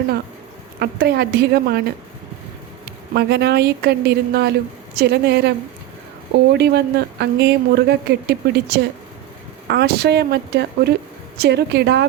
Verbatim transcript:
അത്രയധികമാണ്. മകനായി കണ്ടിരുന്നാലും ചില നേരം ഓടിവന്ന് അങ്ങയെ മുറുകെ കെട്ടിപ്പിടിച്ച് ആശ്രയമറ്റ ഒരു ചെറുകിടാവ്